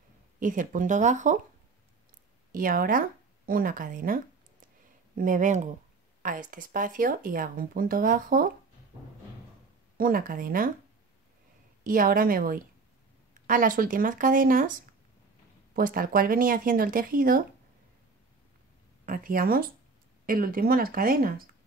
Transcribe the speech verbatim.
hice el punto bajo y ahora una cadena. Me vengo a este espacio y hago un punto bajo, una cadena, y ahora me voy a las últimas cadenas, pues tal cual venía haciendo el tejido, hacíamos el último las cadenas,